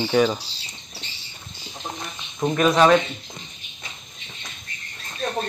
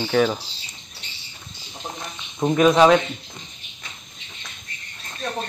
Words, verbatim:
Bungkil. Bungkil sawit.